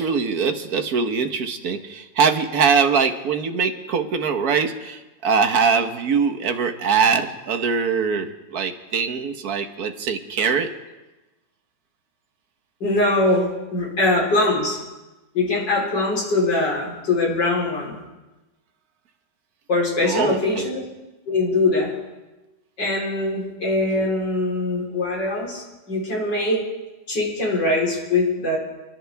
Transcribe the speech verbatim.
Really, that's that's really interesting. Have you have like when you make coconut rice? Uh, have you ever add other like things like let's say carrot? No, uh, plums. You can add plums to the to the brown one for special Oh, occasions. We do that. And and what else? You can make chicken rice with that